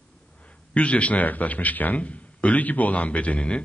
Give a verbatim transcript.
Yüz yaşına yaklaşmışken ölü gibi olan bedenini